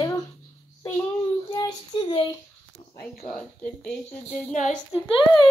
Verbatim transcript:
Been nice today. Oh my God, the pizza did nice today.